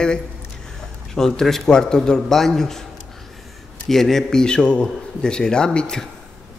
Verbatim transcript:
Son tres cuartos, dos baños, tiene piso de cerámica,